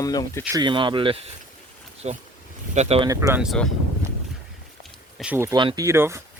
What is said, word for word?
come down to three marble left. So that's when the plan. So I shoot one P dove.